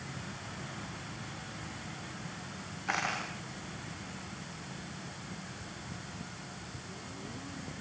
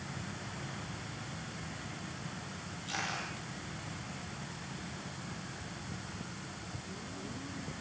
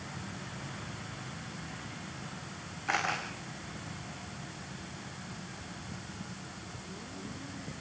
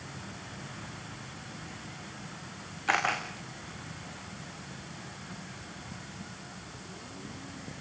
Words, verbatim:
(no speech)